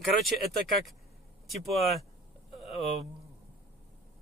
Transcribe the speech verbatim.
Короче, это как, типа, э,